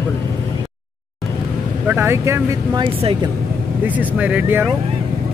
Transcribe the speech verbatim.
But I came with my cycle. This is my red arrow.